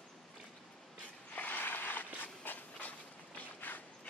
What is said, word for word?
(no speech)